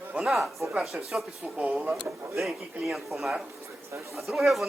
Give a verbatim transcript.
Вона, по-перше, все підслуховувала, деякий клієнт помер, а друге, вона